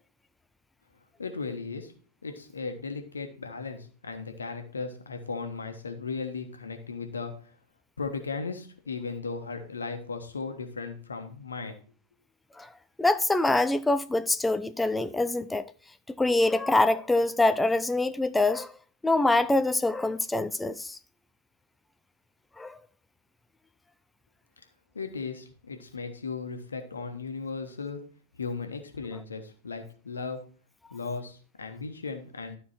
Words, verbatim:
It really is. It's a delicate balance, and the characters I found myself really connecting with the protagonist, even though her life was so different from mine. That's the magic of good storytelling, isn't it? To create a characters that resonate with us no matter the circumstances. It is. It makes you reflect on universal human experiences like love, loss, ambition, and